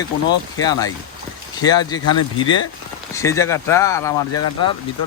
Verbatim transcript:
কোনো খেয়া নাই, খেয়া যেখানে ভিড়ে সে জায়গাটা আর আমার জায়গাটার ভিতরে